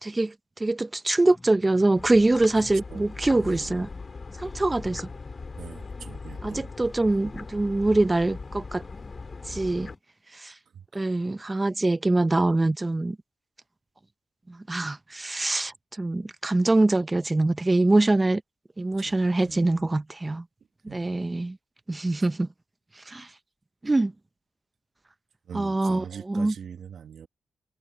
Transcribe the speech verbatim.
되게 되게 또 추 충격적이어서 그 이후로 사실 못 키우고 있어요, 상처가 돼서. 네 그쵸. 이게 아직도 좀 눈물이 날 것 같이 예 강아지 얘기만 나오면 좀 좀 감정적이어지는 거 되게 이모셔널 이모셔널해지는 것 같아요. 네. 저는 어 강아지까지는 아니었